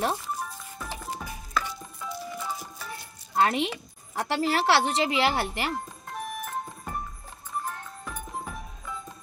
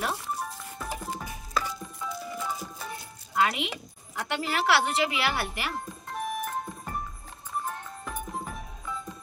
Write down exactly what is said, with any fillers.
आणि आता मी ह्या काजूच्या बिया घालते.